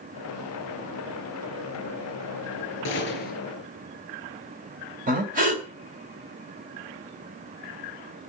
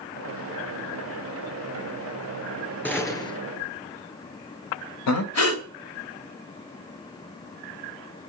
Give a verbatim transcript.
Huh?